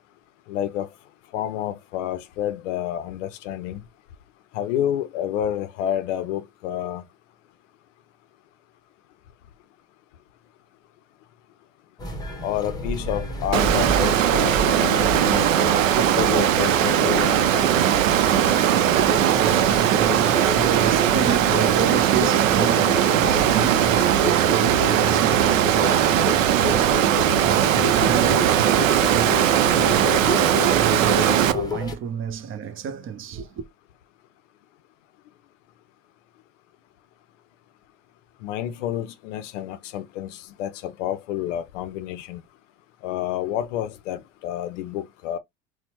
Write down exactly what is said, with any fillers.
like a f- form of uh, spread uh, understanding. Have you ever had a book uh, or a piece of art that shifted your perspective completely? Yes, and uh, one of these books is uh, Open Classroom by uh, Eckhart Tolle. It's all about uh, mindfulness and acceptance. Mindfulness and acceptance, that's a powerful uh, combination. Uh, what was that uh, the book? Uh,